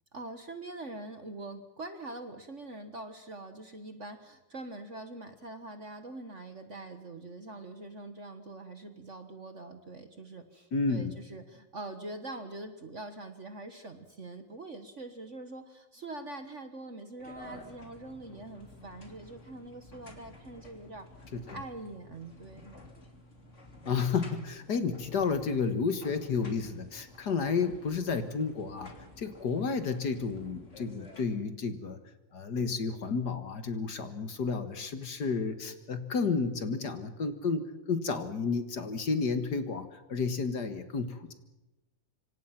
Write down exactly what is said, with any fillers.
哦，身边的人，我观察的我身边的人倒是啊，就是一般专门说要去买菜的话，大家都会拿一个袋子。我觉得像留学生这样做的还是比较多的，对，就是对，就嗯。是呃，我觉得但我觉得主要上其实还是省钱。不过也确实就是说塑料袋太多了，每次扔垃圾，然后扔的也很烦，对，就看到那个塑料袋看着就有点儿是的。碍眼，对。啊，诶，你提到了这个留学挺有意思的，看来不是在中国啊，这个国外的这种这个对于这个，呃，类似于环保啊，这种少用塑料的，是不是，呃，更怎么讲呢？更更更早一早一些年推广，而且现在也更普及。